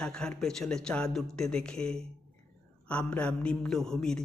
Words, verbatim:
শাখার পেছনে চাঁদ উঠতে দেখে আমরা নিম্নভূমির